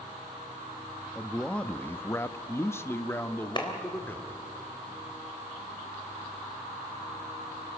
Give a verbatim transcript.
A broadleaf wrapped loosely round the lock of a gun.